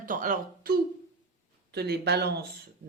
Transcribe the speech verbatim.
temps. Alors, toutes les balances